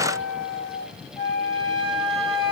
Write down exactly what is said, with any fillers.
(no speech)